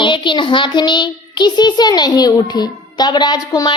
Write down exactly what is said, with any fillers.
लेकिन हथनी किसी से नहीं उठी। तब राजकुमार